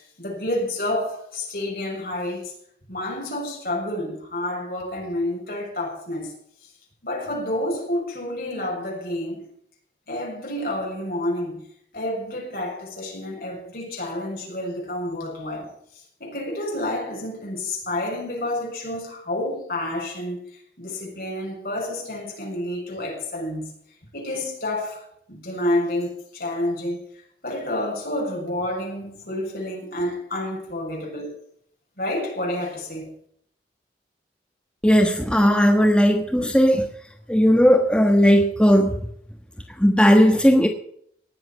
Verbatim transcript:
The glitz of stadium hides months of struggle, hard work, and mental toughness. But for those who truly love the game, every early morning, every practice session, and every challenge will become worthwhile. A cricketer's life isn't inspiring because it shows how passion, discipline, and persistence can lead to excellence. It is tough, demanding, challenging, but it also rewarding, fulfilling, and unforgettable. Right? What do you have to say? Yes, uh, I would like to say, you know, uh, like uh, balancing